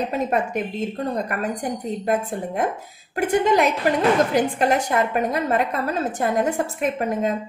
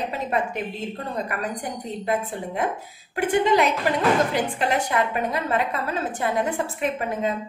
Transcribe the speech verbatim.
Try பண்ணி பார்த்துட்டு எப்படி இருக்குன்னு உங்கள் கமெண்ட்ஸ் அண்ட் ஃபீட்பேக் சொல்லுங்கள். பிடிச்சிருந்தா லைக் பண்ணுங்கள், உங்கள் ஃப்ரெண்ட்ஸ்க்கெல்லாம் ஷேர் பண்ணுங்கள். மறக்காமல் நம்ம சேனலை சப்ஸ்கிரைப் பண்ணுங்கள்.